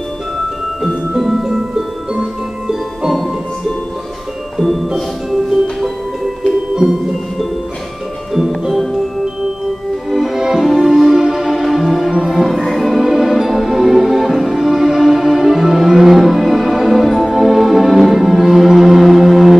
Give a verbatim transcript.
(no speech)